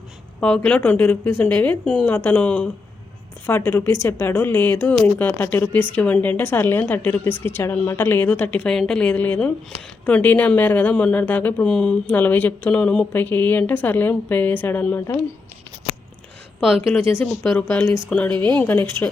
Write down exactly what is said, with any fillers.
పావు kilo twenty rupees ఉండేవి, అతను ఫార్టీ రూపీస్ చెప్పాడు. లేదు ఇంకా థర్టీ రూపీస్కి ఇవ్వండి అంటే సర్లే అని థర్టీ రూపీస్కి ఇచ్చాడనమాట. లేదు థర్టీ ఫైవ్ అంటే లేదు లేదు ట్వంటీనే అమ్మారు కదా మొన్నటి దాకా, ఇప్పుడు నలభై చెప్తున్నాను ముప్పైకి ఇయ్యి అంటే సర్లే ముప్పై వేసాడనమాట. పావు కిలో వచ్చేసి ముప్పై రూపాయలు తీసుకున్నాడు ఇవి. ఇంకా నెక్స్ట్